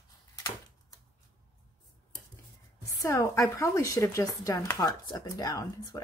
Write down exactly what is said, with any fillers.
So I probably should have just done hearts up and down is what